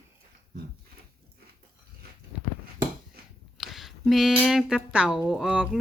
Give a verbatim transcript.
แมงตับเต่าออก